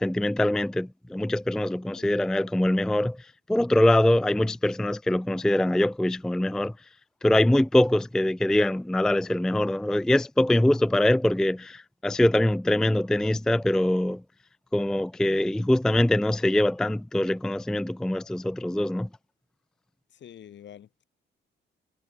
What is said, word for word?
sentimentalmente muchas personas lo consideran a él como el mejor. Por otro lado, hay muchas personas que lo consideran a Djokovic como el mejor, pero hay muy pocos que, que digan Nadal es el mejor, ¿no? Y es poco injusto para él porque ha sido también un tremendo tenista, pero como que injustamente no se lleva tanto reconocimiento como estos otros dos, ¿no? Sí, vale.